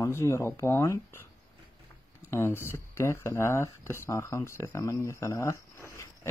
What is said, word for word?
زيرو بوينت ستة ثلاثة تسعة خمسة ثمانية ثلاثة